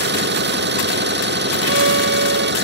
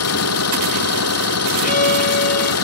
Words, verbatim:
(no speech)